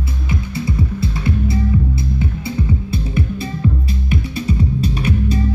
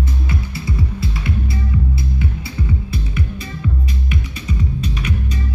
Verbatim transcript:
(no speech)